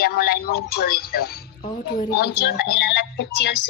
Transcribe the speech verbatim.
ya mulai muncul itu. Oh, dua ribu delapan. Muncul kayak lalat kecil